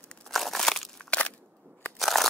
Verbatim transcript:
(no speech)